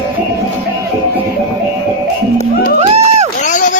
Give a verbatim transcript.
Woo!